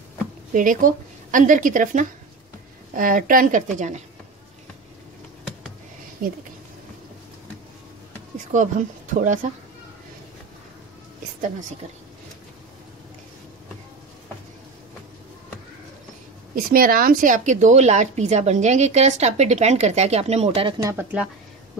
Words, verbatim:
पेड़े को अंदर की तरफ ना टर्न करते जाना है। ये देखें, इसको अब हम थोड़ा सा इस तरह से करेंगे। इसमें आराम से आपके दो लार्ज पिज़्ज़ा बन जाएंगे। क्रस्ट आप पे डिपेंड करता है कि आपने मोटा रखना है पतला,